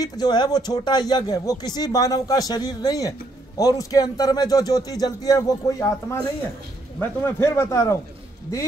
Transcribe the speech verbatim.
जो है वो छोटा यज्ञ है, वो किसी मानव का शरीर नहीं है और उसके अंतर में जो ज्योति जलती है वो कोई आत्मा नहीं है। मैं तुम्हें फिर बता रहा हूँ,